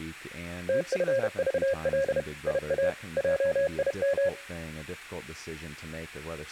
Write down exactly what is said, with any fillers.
and we've seen this happen a few times in Big Brother. That can definitely be a difficult thing, a difficult decision to make of whether